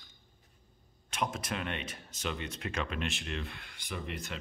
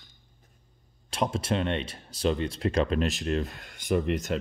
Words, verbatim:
Top of turn eight, Soviets pick up initiative. Soviets had